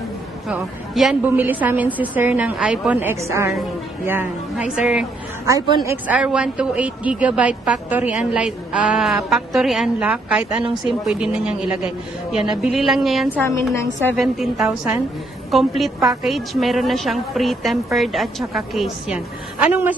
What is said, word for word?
Oo. Yan, bumili sa amin si sir ng iPhone X R. Yan. Hi sir. iPhone X R one twenty-eight gigabyte factory unlock, uh, factory unlock. Kahit anong SIM pwede na niyang ilagay. Yan, nabili lang niya yan sa amin ng seventeen thousand. Complete package. Meron na siyang pre-tempered at saka case. Yan. Anong mas